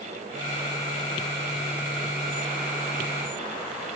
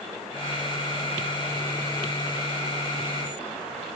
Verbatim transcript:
(no speech)